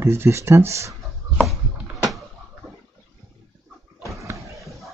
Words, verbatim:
this distance.